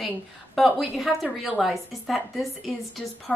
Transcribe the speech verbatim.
thing. But what you have to realize is that this is just part